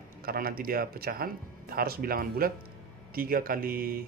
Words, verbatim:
karena nanti dia pecahan harus bilangan bulat tiga kali